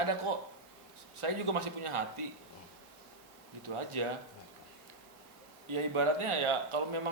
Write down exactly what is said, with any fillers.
ada kok, saya juga masih punya hati, gitu aja. Ya ibaratnya ya kalau memang